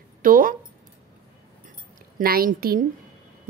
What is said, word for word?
तो नाइनटीन